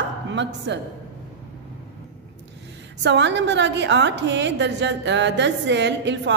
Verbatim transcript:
मकसद। सवाल नंबर आगे आठ है, दर्जा दस झैल